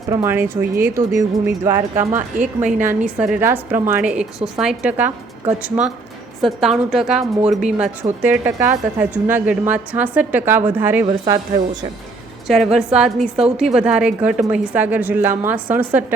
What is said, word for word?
પ્રમાણે જોઈએ તો દેવભૂમિ દ્વારકામાં એક મહિનાની સરેરાશ પ્રમાણે એકસો સાઠ ટકા, કચ્છમાં સત્તાણું ટકા, મોરબીમાં છોતેર ટકા તથા જૂનાગઢમાં છાસઠ ટકા વધારે વરસાદ થયો છે, જ્યારે વરસાદની સૌથી વધારે ઘટ મહીસાગર જિલ્લામાં સડસઠ